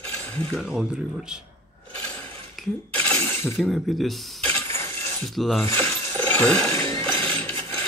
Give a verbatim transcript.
I got all the rewards. Okay, I think maybe this is the last break.